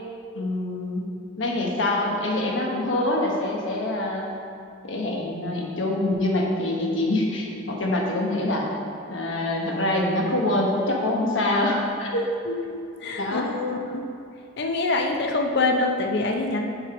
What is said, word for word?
Ừm, mấy ngày sau em thì em nó cũng hứa là sẽ sẽ ờ, sẽ hẹn ờ, hẹn chung, nhưng mà chị thì chị một trong đầu chị cũng nghĩ là ờ, thật ra thì nó có quên chắc cũng không sao. Đó. Ờ, em nghĩ là anh sẽ không quên đâu, tại vì anh ấy nhắn